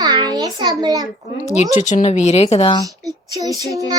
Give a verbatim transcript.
ఇచ్చుచున్న వీరే కదా. ఇచ్చుచున్న